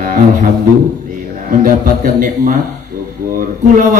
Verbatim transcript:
Alhamdulillah mendapatkan nikmat kula